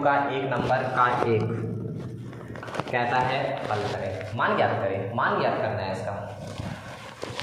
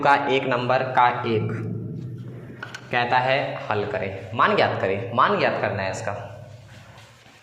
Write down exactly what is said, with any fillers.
का एक नंबर का एक कहता है हल करें, मान ज्ञात करें, मान ज्ञात करना है इसका।